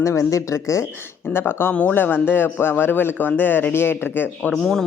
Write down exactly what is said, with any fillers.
வந்து வெந்துட்டுருக்கு. இந்த பக்கம் மூளை வந்து வறுவலுக்கு வந்து ரெடி ஆகிட்டுருக்கு. ஒரு மூணு